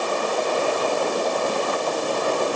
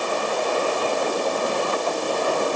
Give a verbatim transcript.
(no speech)